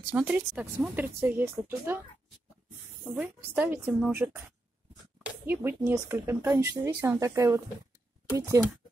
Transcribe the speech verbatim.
Смотрите, так смотрится, если туда вы ставите ножик. И будет несколько. Ну, конечно, здесь она такая вот, видите,